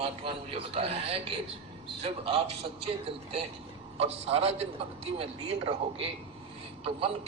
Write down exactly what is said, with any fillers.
महात्मा ने मुझे बताया है कि जब आप सच्चे दिल से और सारा दिन भक्ति में लीन रहोगे तो मन